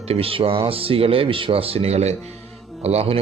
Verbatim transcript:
വിശ്വാസികളെ വിശ്വാസിനികളെ അള്ളാഹുവിനെ